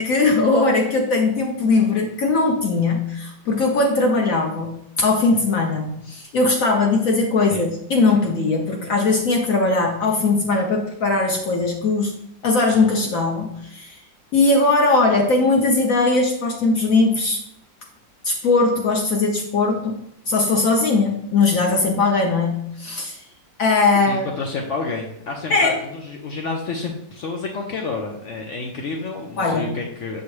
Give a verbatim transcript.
Que a hora que eu tenho tempo livre, que não tinha, porque eu quando trabalhava ao fim de semana, eu gostava de fazer coisas e não podia, porque às vezes tinha que trabalhar ao fim de semana para preparar as coisas, que os, as horas nunca chegavam. E agora, olha, tenho muitas ideias para os tempos livres, desporto, gosto de fazer desporto, só se for sozinha, no ginásio há sempre alguém, não é? Uh... Encontra sempre alguém. Há sempre, é. O ginásio tem sempre pessoas a qualquer hora. É, é incrível. Não sei o que é que